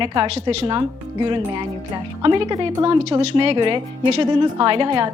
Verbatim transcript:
karşı taşınan görünmeyen yükler. Amerika'da yapılan bir çalışmaya göre yaşadığınız aile hayatı